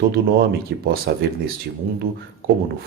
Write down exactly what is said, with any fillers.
todo nome que possa haver neste mundo, como no